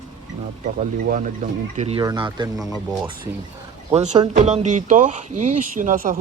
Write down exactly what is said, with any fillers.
Napakaliwanag ng interior natin mga bossing. Concern ko lang dito is yung nasa